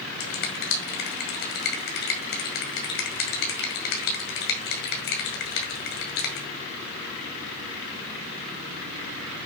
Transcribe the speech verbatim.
(no speech)